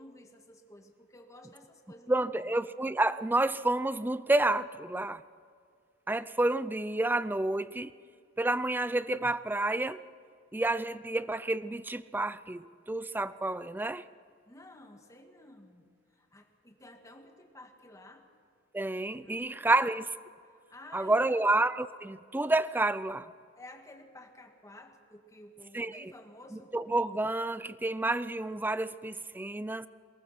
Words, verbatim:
não vi essas coisas, porque eu gosto dessas coisas. Pronto, eu fui, nós fomos no teatro lá. A gente foi um dia à noite, pela manhã a gente ia para a praia e a gente ia para aquele beach park. Tu sabe qual é, né? Não, sei não. E tem até um beach park lá? Tem, e caríssimo. Ah, agora lá, meu filho, tudo é caro lá. É aquele parque aquático que o povo é bem famoso? O tobogã, que tem mais de um, várias piscinas.